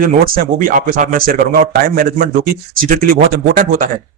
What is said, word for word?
जो नोट्स हैं वो भी आपके साथ मैं शेयर करूंगा। और टाइम मैनेजमेंट जो कि सीटेट के लिए बहुत इंपॉर्टेंट होता है,